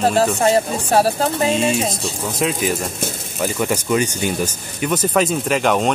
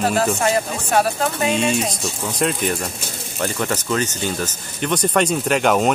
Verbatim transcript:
muito... Da saia plissada também, isso, né, gente? Com certeza. Olha quantas cores lindas. E você faz entrega onde?